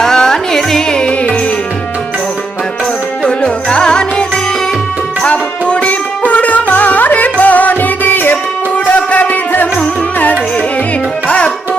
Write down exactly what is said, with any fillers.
కానిది గొప్ప పొద్దులు కానిది అప్పుడిప్పుడు మారిపోనిది ఎప్పుడొక విధమున్నది అప్పుడు